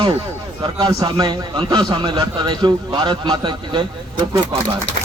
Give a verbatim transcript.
સરકાર સામે તંત્ર સામે લડતા રહીશું. ભારત માતા કી જય. ખૂબ ખૂબ આભાર.